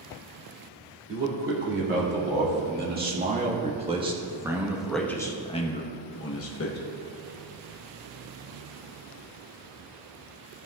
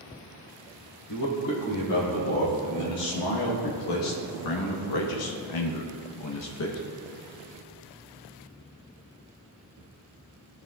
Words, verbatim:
He looked quickly about the loft, and then a smile replaced the frown of righteous anger on his face.